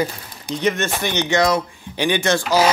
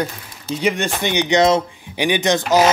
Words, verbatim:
You give this thing a go, and it does all